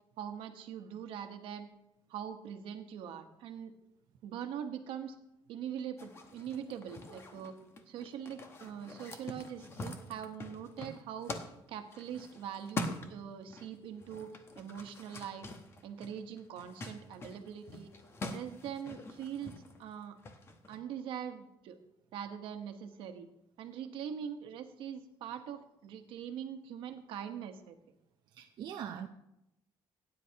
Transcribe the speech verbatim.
how much you do rather than how present you are. And burnout becomes inevitable. inevitable. Like uh, social, uh, sociologists have noted how capitalist values uh, seep into emotional life, encouraging constant availability. Rest then feels uh, undesired rather than necessary. And reclaiming rest is part of reclaiming human kindness, I think. Yeah,